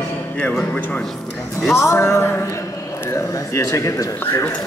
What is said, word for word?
Yeah, which one? This time? Yeah, check it. The table.